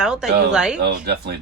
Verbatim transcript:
out that oh, you like? Oh, definitely